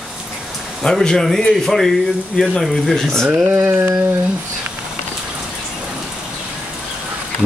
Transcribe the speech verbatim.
Najveća nije i fali jedna ili dvije žice?